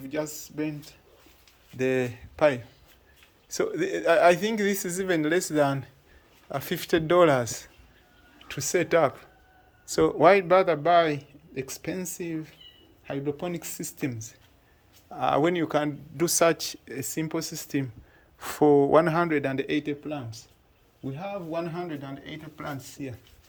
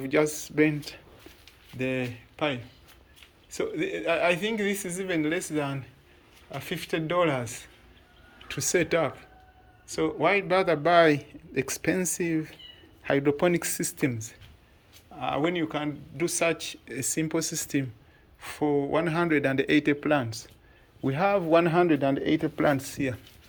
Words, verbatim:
just bent the pipe. So the, I think this is even less than uh, fifty dollars to set up. So why bother buy expensive hydroponic systems uh, when you can do such a simple system for one hundred eighty plants? We have one hundred eighty plants here.